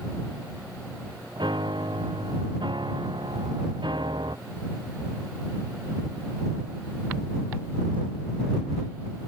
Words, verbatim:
(no speech)